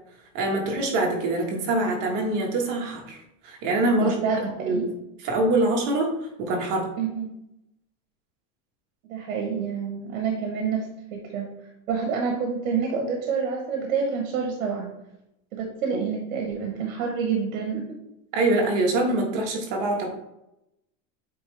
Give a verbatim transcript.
آه، ما تروحيش بعد كده، لكن سبعة تمانية تسعة حر. يعني انا لما رحت ده حقيقي. في اول عشرة وكان حر. مهم. ده حقيقي يعني، انا كمان نفس الفكره. رحت انا كنت هناك قضيت شهر العسل بتاعي كان شهر سبعة. كنت بتسلق هناك تقريبا، كان حر جدا. ايوه، لا هي شرم ما تطرحش في سبعة وتمانية.